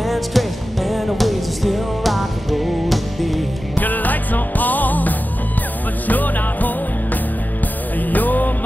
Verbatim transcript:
It's great, and the waves are still rock and roll today. Your lights are on, but you're not home.